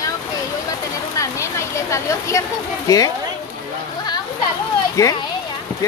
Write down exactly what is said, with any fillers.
Que yo iba a tener una nena y le salió ciento. ¿Quién? Un saludo. ¿Quién?